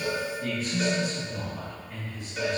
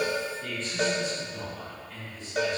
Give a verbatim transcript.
The experience with Mama and his best